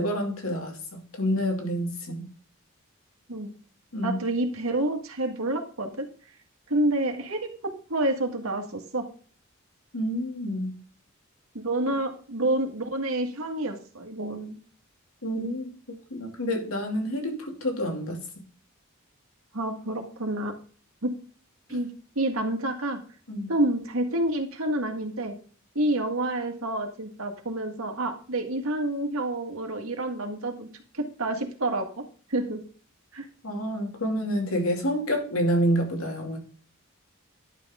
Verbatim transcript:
에버런트 나왔어. 돔나요 브린슨. 응. 음. 나도 이 배우 잘 몰랐거든? 근데 해리포터에서도 나왔었어. 음. 로나, 론, 론의 형이었어, 이거는. 음, 그렇구나. 근데 나는 해리포터도 안 봤어. 아, 그렇구나. 이, 이 남자가 음. 좀 잘생긴 편은 아닌데, 이 영화에서 진짜 보면서, 아, 내 이상형으로 이런 남자도 좋겠다 싶더라고. 아, 그러면은 되게 성격 미남인가 보다, 영화.